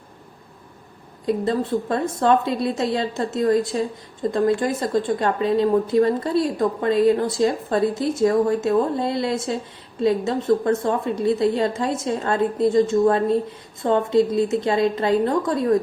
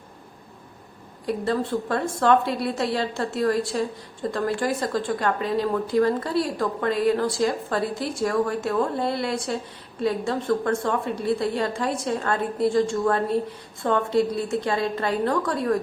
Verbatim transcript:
એકદમ super soft idli તૈયાર થતી હોય છે। જો તમે જોઈ શકો છો કે આપણે એને મુઠ્ઠીબંધ કરીએ તો પણ એનો શેપ ફરીથી જેવો હોય તેવો લઈ લે છે, એટલે એકદમ સુપર સોફ્ટ ઇડલી તૈયાર થાય છે। આ રીતની જો જુવારની સોફ્ટ ઇડલી તે ક્યારેય ટ્રાય ન કરી હોય